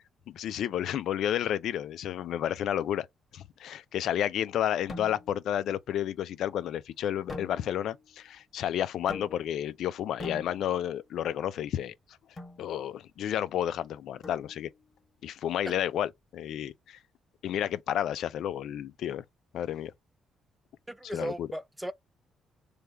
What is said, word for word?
Sí, sí, vol- volvió del retiro. Eso me parece una locura. Que salía aquí en, toda- en todas las portadas de los periódicos y tal, cuando le fichó el, el Barcelona, salía fumando porque el tío fuma y además no lo reconoce. Dice, "Oh, yo ya no puedo dejar de fumar, tal, no sé qué". Y fuma y le da igual. Y, y mira qué parada se hace luego el tío, ¿eh? Madre mía, Yo creo es que una se va, locura. va- se va